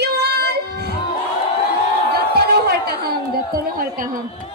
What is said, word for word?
you all. Jatuh no harkaham, jatuh no harkaham.